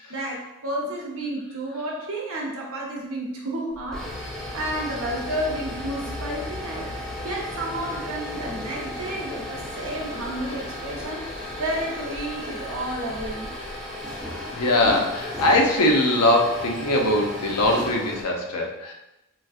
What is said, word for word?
that pulses being too watery and chapatis being too hard and the burger being too spicy and yet somehow returning the next day with the same hungry expression, ready to eat it all again. Yeah, I still love thinking about the laundry disaster.